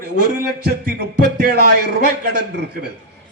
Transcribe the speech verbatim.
ஒரு லட்சத்தி முப்பத்தி ஏழாயிரம் ரூபாய் கடன் இருக்கிறது.